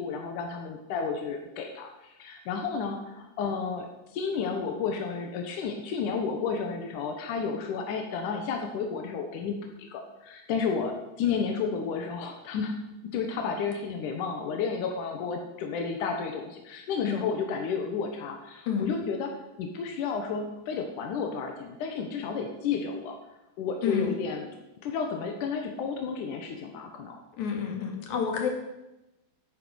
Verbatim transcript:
然后让他们带过去给他。然后呢，呃，今年我过生日，呃，去年去年我过生日的时候，他有说，哎，等到你下次回国的时候，我给你补一个。但是我今年年初回国的时候，他们就是他把这个事情给忘了。我另一个朋友给我准备了一大堆东西，那个时候我就感觉有落差，嗯、我就觉得你不需要说非得还给我多少钱，但是你至少得记着我，我就有点不知道怎么跟他去沟通这件事情吧，可能。嗯嗯嗯，啊，我可以。